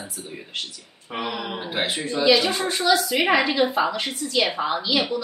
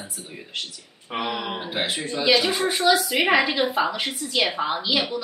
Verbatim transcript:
三四个月的时间。嗯，对，所以说也就是说，虽然这个房子是自建房，你也不能